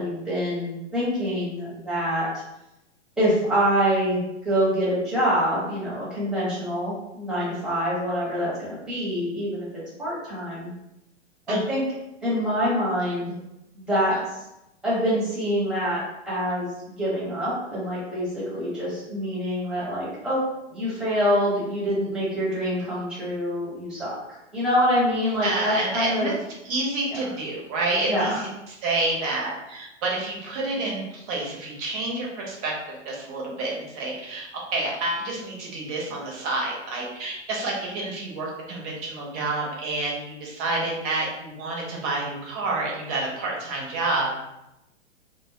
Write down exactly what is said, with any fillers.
I've been thinking that if I go get a job, you know, a conventional nine to five, whatever that's gonna be, even if it's part-time, I think in my mind, that's I've been seeing that as giving up and, like, basically just meaning that, like, "Oh, you failed, you didn't make your dream come true, you suck." You know what I mean? Like, Uh, that's and kind and of it's easy to yeah. do, right? It's Yeah. easy to say that. But if you put it in place, if you change your perspective just a little bit and say, "Okay, I just need to do this on the side." Like, just like even if you worked a conventional job and you decided that you wanted to buy a new car and you got a part-time job